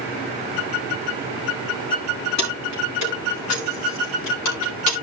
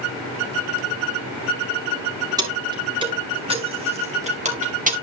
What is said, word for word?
(no speech)